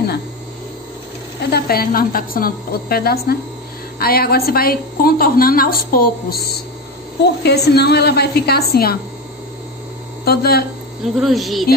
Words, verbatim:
É da perna que nós não tá precisando outro pedaço, né? Aí agora você vai contornando aos poucos. Porque senão ela vai ficar assim, ó. Toda engrugida.